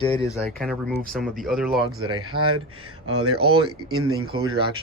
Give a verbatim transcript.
did is I kind of removed some of the other logs that I had. Uh, they're all in the enclosure actually.